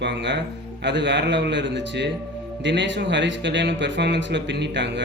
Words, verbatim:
அது வேறு லெவலில் இருந்துச்சு. தினேஷும் ஹரிஷ் கல்யாணும் பெர்ஃபார்மன்ஸில் பின்னிட்டாங்க.